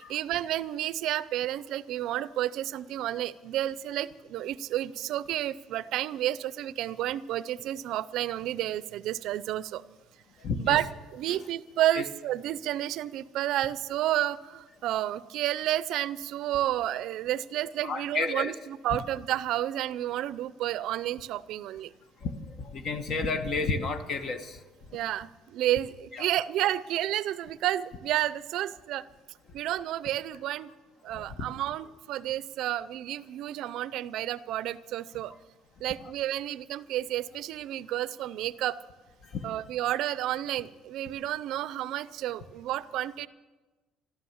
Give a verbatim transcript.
Even when we say our parents like we want to purchase something online, they'll say like no, it's it's okay if uh, time waste also we can go and purchase this offline only. They'll suggest us also. But Yes. we people, It, this generation people are so uh, careless and so uh, restless, like we not don't want to careless. step out of the house and we want to do per- online shopping only. We can say that lazy, not careless. Yeah, lazy. Yeah. We are careless also because we are so uh, we don't know where we'll go and uh, amount for this. Uh, we'll give huge amount and buy the products also. Like we, when we become crazy, especially we girls for makeup, uh, we order online. We, we don't know how much, uh, what quantity